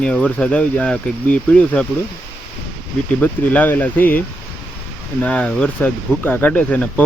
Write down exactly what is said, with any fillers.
વરસાદ આવી જાય. કંઈક બી પીડ્યું છે આપણું, બીટી બત્રી લાવેલા છે અને આ વરસાદ ભૂકા કાઢે છે ને